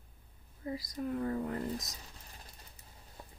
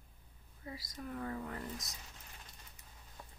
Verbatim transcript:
Where's some more ones?